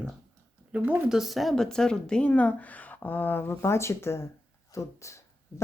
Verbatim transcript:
Любов до себе – це родина. Ви бачите, тут